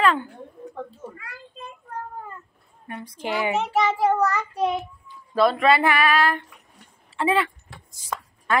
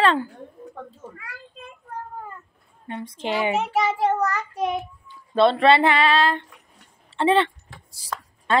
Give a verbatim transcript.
Lang. I'm scared. Don't run, ha? Ano na?